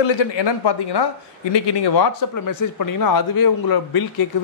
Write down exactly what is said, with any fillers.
Intelligent என்னன்னு பார்த்தீங்கன்னா இன்றைக்கி நீங்கள் வாட்ஸ்அப்பில் மெசேஜ் பண்ணிங்கன்னா அதுவே உங்களை பில் கேட்குது.